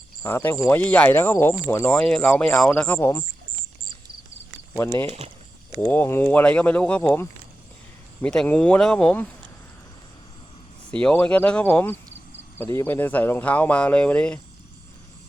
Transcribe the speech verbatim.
หาแต่หัวใหญ่ๆนะครับผมหัวน้อยเราไม่เอานะครับผมวันนี้โหงูอะไรก็ไม่รู้ครับผมมีแต่งูนะครับผมเสียวเหมือนกันนะครับผมพอดีไม่ได้ใส่รองเท้ามาเลยวันนี้